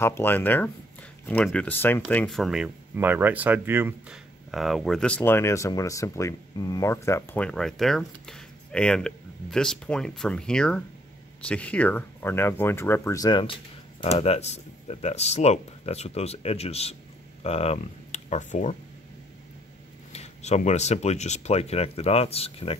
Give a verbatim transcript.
top line there. I'm going to do the same thing for me, my right side view. Uh, where this line is, I'm going to simply mark that point right there. And this point from here to here are now going to represent uh, that, that slope. That's what those edges um, are for. So I'm going to simply just play connect the dots, connect